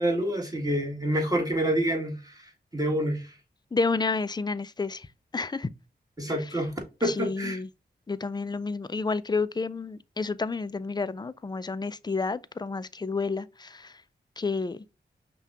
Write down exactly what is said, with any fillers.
la luz, así que es mejor que me la digan de una. De una vez sin anestesia. Exacto. Sí, yo también lo mismo. Igual creo que mm, eso también es de admirar, ¿no? Como esa honestidad, por más que duela, que,